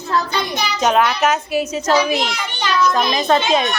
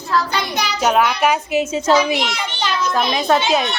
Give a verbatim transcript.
છવ્વીસ. ચલો આકાશ કહે છે છવ્વીસ, તમને સત્યાવીસ.